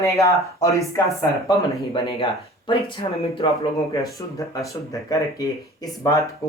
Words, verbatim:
बनेगा और इसका सर्पम नहीं बनेगा। परीक्षा में मित्रों आप लोगों के शुद्ध अशुद्ध करके इस बात को